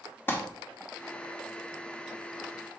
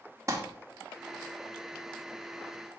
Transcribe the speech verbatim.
(no speech)